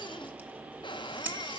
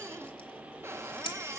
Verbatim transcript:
(no speech)